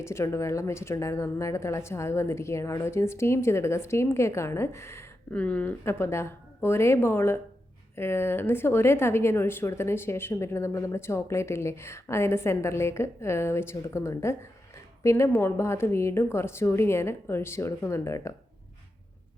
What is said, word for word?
വെച്ചിട്ടുണ്ട്, വെള്ളം വെച്ചിട്ടുണ്ടായിരുന്നു, നന്നായിട്ട് തിളച്ച് ആവി വന്നിരിക്കുകയാണ്. അവിടെ വെച്ച് സ്റ്റീം ചെയ്തെടുക്കുക. സ്റ്റീം കേക്കാണ്. അപ്പോൾ ദാ ഒരേ ബോള് എന്ന് വെച്ചാൽ ഒരേ തവി ഞാൻ ഒഴിച്ചു കൊടുത്തതിന് ശേഷം പിന്നെ നമ്മൾ നമ്മുടെ ചോക്ലേറ്റ് ഇല്ലേ അതിൻ്റെ സെൻറ്ററിലേക്ക് വെച്ച് കൊടുക്കുന്നുണ്ട്. പിന്നെ മോൾ ഭാഗത്ത് വീണ്ടും കുറച്ചുകൂടി ഞാൻ ഒഴിച്ചു കൊടുക്കുന്നുണ്ട് കേട്ടോ.